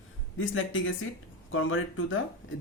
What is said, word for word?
This lactic acid converted to the